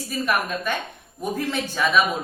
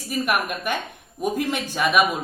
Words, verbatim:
दिन काम करता है वो भी मैं ज्यादा बोल